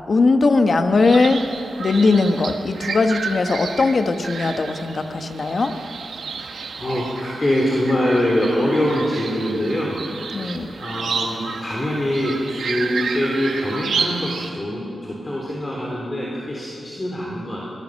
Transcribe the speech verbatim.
운동량을 늘리는 것, 이 두 가지 중에서 어떤 게 더 중요하다고 생각하시나요? 어, 그게 정말 어려운 질문인데요. 음. 어, 당연히 두 개를 병행하는 것이 좋, 좋다고 생각하는데 그게 쉽지는 않은 것 같아요.